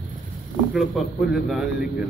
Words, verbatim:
ఇక్కడ పప్పులు నానలింగ